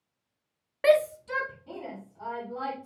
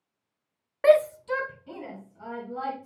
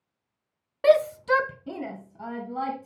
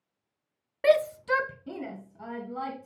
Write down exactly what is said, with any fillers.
Mister Penis, I'd like